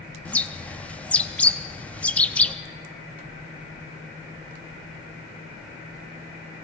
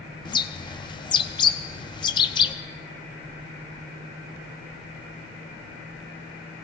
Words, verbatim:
(no speech)